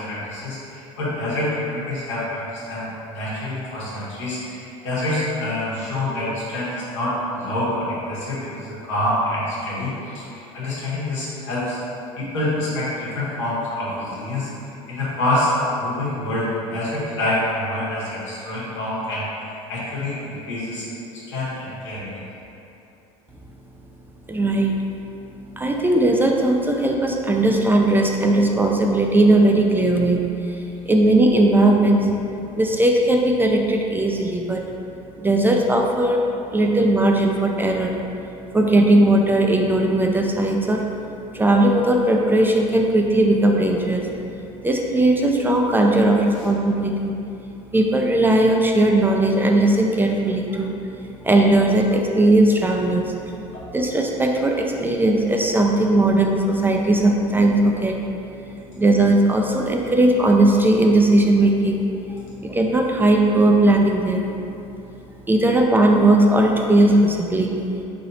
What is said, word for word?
disease. But desert communities have practiced them naturally for centuries. Deserts uh, show that strength is not loud or aggressive, it is a calm and steady. Understanding this helps people respect different forms of resilience. In a fast moving world, desert life reminds us that slowing down can actually increase strength and clarity. Right. I think deserts also help us understand risk and responsibility in a very clear way. In many environments, mistakes can be corrected easily, but deserts offer little margin for error. Forgetting water, ignoring weather signs, or traveling without preparation can quickly become dangerous. This creates a strong culture of responsibility. People rely on shared knowledge and listen carefully to elders and experienced travelers. This respect for experience is something modern society sometimes forget. Deserts also encourage honesty in decision making. You cannot hide poor planning there. Either a plan works or it fails miserably.